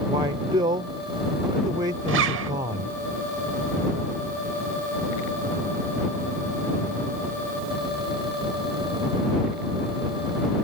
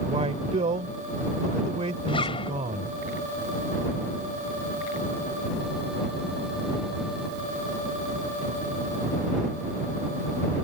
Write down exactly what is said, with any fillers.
Why, Bill, look at the way things have gone.